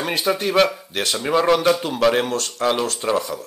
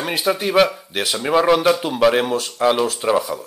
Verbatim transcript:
administrativa de esa misma ronda tumbaremos a los trabajadores.